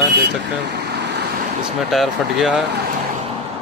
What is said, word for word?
देख सकते हैं इसमें टायर फट गया है।